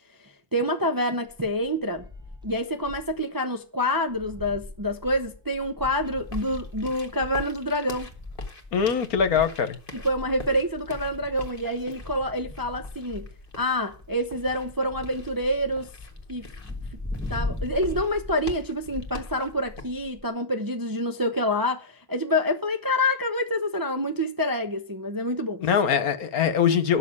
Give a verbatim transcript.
Tem uma taverna que você entra, e aí você começa a clicar nos quadros das, das coisas, tem um quadro do, do Caverna do Dragão. Hum, que legal, cara. Que foi uma referência do Caverna do Dragão. E aí ele, colo... ele fala assim, ah, esses eram, foram aventureiros que... tavam... Eles dão uma historinha, tipo assim, passaram por aqui, estavam perdidos de não sei o que lá. É tipo, eu falei, caraca, muito sensacional, muito easter egg, assim, mas é muito bom. Não, é, é, é hoje em dia...